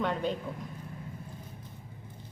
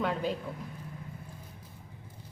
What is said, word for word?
ಮಾಡಬೇಕು.